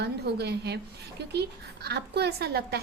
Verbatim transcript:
बंद हो गए हैं, क्योंकि आपको ऐसा लगता है